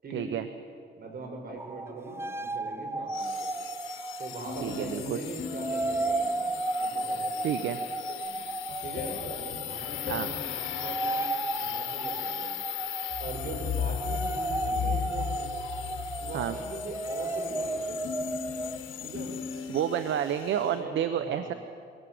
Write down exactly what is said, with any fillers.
ठीक है। ठीक है। मैं तो वहाँ पे बाइक पे बैठूंगा, हम चलेंगे फ्रांस घूमने के लिए। तो वहाँ पर ठीक है, मतलब बिल्कुल। घूमने के लिए क्या क्या कर सकते हैं आप बता सकते हो? ठीक है। ठीक है ना, तो वहाँ पे हाँ। हम मतलब वहाँ से निकलेंगे। और जो बाकी जो हम घूमने स्पॉट है वो हम हाँ, किसी और से बनवा लेंगे। ठीक है। वो बनवा लेंगे, और देखो ऐसा